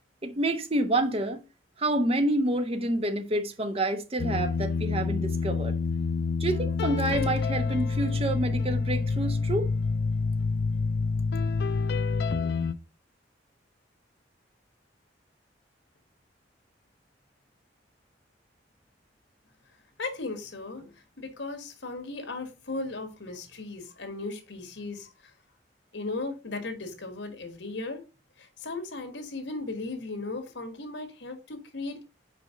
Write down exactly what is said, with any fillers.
It makes me wonder how many more hidden benefits fungi still have that we haven't discovered. Do you think fungi might help in future medical breakthroughs too? I think so, because fungi are full of mysteries and new species, you know, that are discovered every year. Some scientists even believe, you know, fungi might help to create